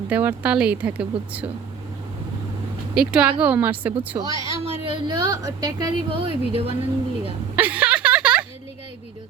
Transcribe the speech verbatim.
দেওয়ার তালেই থাকে বুঝছো একটু আগেও মারছে বুঝছো আমার হলো টাকা দিব ওই ভিডিও বানানোর লিগা এর লিগা এই ভিডিও